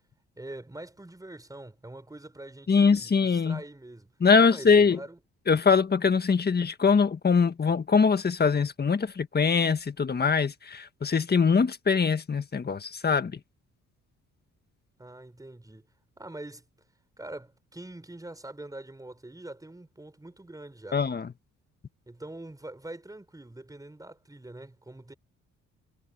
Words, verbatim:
É mais por diversão, é uma coisa pra Sim, gente sim. distrair mesmo. Não, eu Mas, é sei. claro, Eu falo porque no sentido de como, como, como vocês fazem isso com muita frequência e tudo mais, vocês têm muita experiência nesse negócio, sabe? ah, entendi. Ah, mas, cara, quem, quem já sabe andar de moto aí já tem um ponto muito grande já. Ah, Então vai, vai tranquilo, dependendo da trilha, né? Como tem